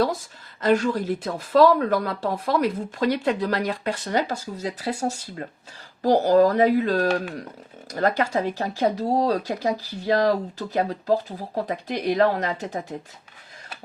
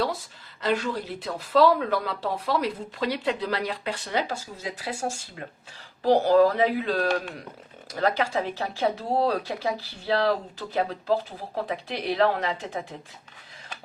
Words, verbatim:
Un jour il était en forme, le lendemain pas en forme, et vous le preniez peut-être de manière personnelle parce que vous êtes très sensible. Bon, on a eu le, la carte avec un cadeau, quelqu'un qui vient ou toquer à votre porte ou vous recontacter, et là on a un tête-à-tête.